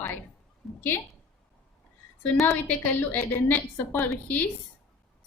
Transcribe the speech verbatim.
five. Okay. So now we take a look at the next support, which is